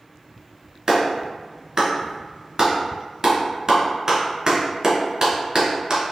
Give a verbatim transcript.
(no speech)